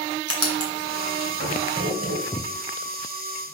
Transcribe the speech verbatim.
(no speech)